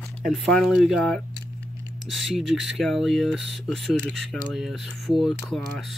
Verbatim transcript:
And finally we got Siege Excalius, or Surge Excalius, four class,